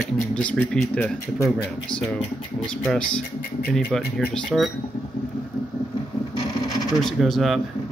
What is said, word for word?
and just repeat the, the program. So we'll just press any button here to start. First it goes up.